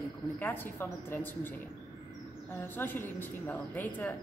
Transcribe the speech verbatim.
in de communicatie van het Drents Museum. Uh, zoals jullie misschien wel weten